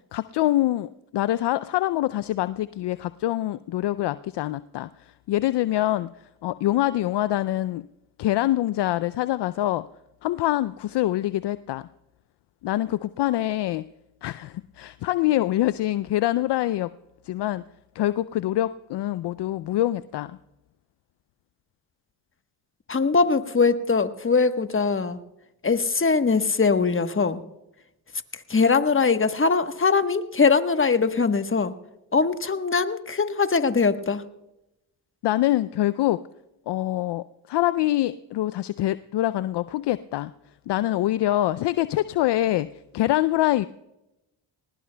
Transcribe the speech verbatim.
각종 나를 사, 사람으로 다시 만들기 위해 각종 노력을 아끼지 않았다. 예를 들면 어, 용하디 용하다는 계란 동자를 찾아가서 한 판 굿을 올리기도 했다. 나는 그 굿판에 상 위에 올려진 계란 후라이였지만 결국 그 노력은 모두 무용했다. 방법을 구했더, 구해고자 에스엔에스에 올려서 계란 후라이가 사람, 사람이 계란 후라이로 변해서 엄청난 큰 화제가 되었다. 나는 결국 어, 사람이로 다시 되돌아가는 거 포기했다. 나는 오히려 세계 최초의 계란 후라이